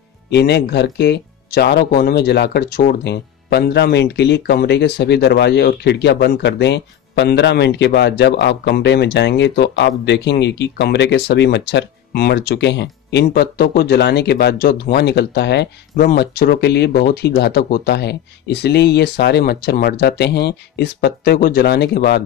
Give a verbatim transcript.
इन्हें घर के चारों कोनों में जलाकर छोड़ दें। पंद्रह मिनट के लिए कमरे के सभी दरवाजे और खिड़कियां बंद कर दें। पंद्रह मिनट के बाद जब आप कमरे में जाएंगे तो आप देखेंगे कि कमरे के सभी मच्छर मर चुके हैं। इन पत्तों को जलाने के बाद जो धुआं निकलता है वह मच्छरों के लिए बहुत ही घातक होता है, इसलिए ये सारे मच्छर मर जाते हैं। इस पत्ते को जलाने के बाद